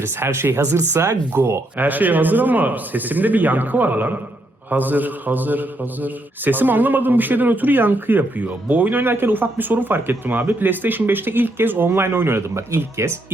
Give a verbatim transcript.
Her şey hazırsa go. Her şey hazır ama sesimde bir yankı var lan. Hazır, hazır, hazır. Sesim anlamadığım bir şeyden ötürü yankı yapıyor. Bu oyun oynarken ufak bir sorun fark ettim abi. PlayStation beşte ilk kez online oyun oynadım bak ilk kez.